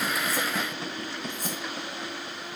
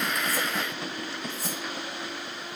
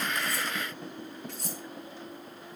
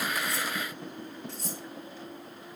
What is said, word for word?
(no speech)